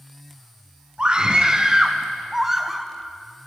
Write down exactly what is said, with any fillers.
(no speech)